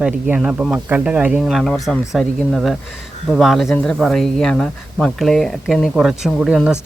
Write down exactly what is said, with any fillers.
സംസാരിക്കുകയാണ്. അപ്പോൾ മക്കളുടെ കാര്യങ്ങളാണ് അവർ സംസാരിക്കുന്നത്. അപ്പോൾ ബാലചന്ദ്രൻ പറയുകയാണ്, മക്കളെ ഒക്കെ നീ കുറച്ചും കൂടി ഒന്ന്